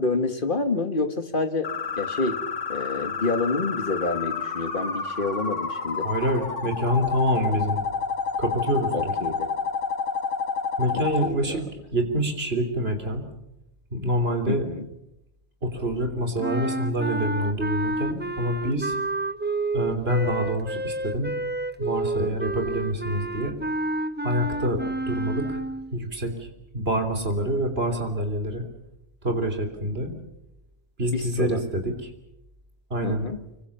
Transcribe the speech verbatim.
görmesi var mı? Yoksa sadece ya şey e, bir alanı mı bize vermeyi düşünüyor? Ben bir şey olamadım şimdi. Hayır hayır. Mekan tamam bizim. Kapatıyoruz. Okeydi. Mekan yaklaşık yetmiş kişilik bir mekan. Normalde oturulacak masalar ve sandalyelerin olduğu bir mekan. Ama biz, e, ben daha doğrusu istedim. Varsa eğer yapabilir misiniz diye. Ayakta durmalık, yüksek bar masaları ve bar sandalyeleri tabure şeklinde. Biz dizeriz dedik. Aynen. Hı hı.